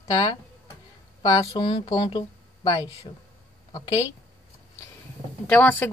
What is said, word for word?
tá? Passo um ponto baixo, ok? Então, a segunda